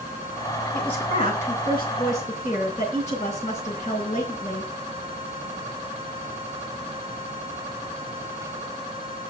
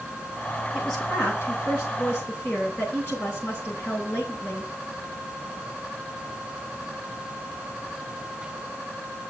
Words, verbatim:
It was Kraft who first voiced the fear that each of us must have held latently.